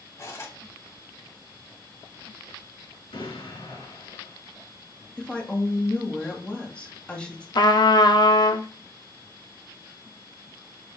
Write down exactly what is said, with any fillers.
If I only knew where it was, I should...